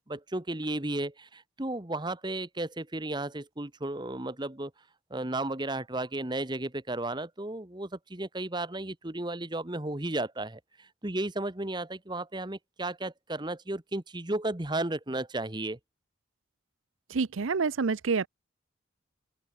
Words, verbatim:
बच्चों के लिए भी है, तो वहाँ पे कैसे फिर यहाँ से स्कूल छो मतलब अ, नाम वगैरह हटवा के नए जगह पे करवाना, तो वो सब चीज़ें कई बार ना ये टूरिंग वाली जॉब में हो ही जाता है। तो यही समझ में नहीं आता कि वहाँ पे हमें क्या-क्या करना चाहिए और किन चीज़ों का ध्यान रखना चाहिए? ठीक है, मैं समझ गई